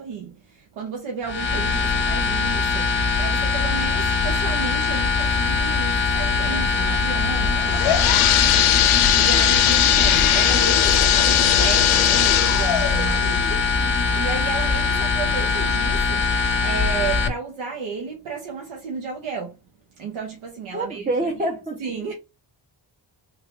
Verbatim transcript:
sorrir. Quando você vê alguém que faz isso, pra você pelo menos socialmente ali e aí ela meio que se aproveita disso é, pra usar ele pra ser um assassino de aluguel. Então, tipo assim, ela meio que... Sim.